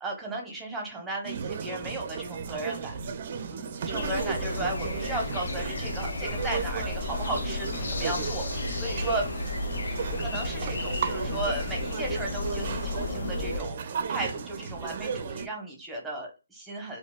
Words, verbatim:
呃，可能你身上承担的一些别人没有的这种责任感。这种责任感就是说，哎，我必须要去告诉他，是这个这个在哪儿，那个好不好吃，怎么怎么样做。所以说，可能是这种，就是说每一件事儿都精益求精的这种态度，就这种完美主义，让你觉得心很